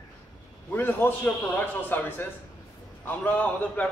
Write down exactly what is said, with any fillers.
We will host your products or services. আমরা আমাদের